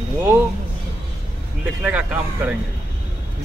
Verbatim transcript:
वो लिखने का काम करेंगे।